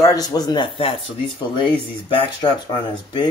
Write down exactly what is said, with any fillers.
I just wasn't that fat, so these fillets, these back straps aren't as big.